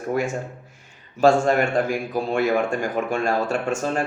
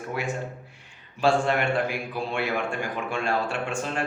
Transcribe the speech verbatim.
¿qué voy a hacer? Vas a saber también cómo llevarte mejor con la otra persona,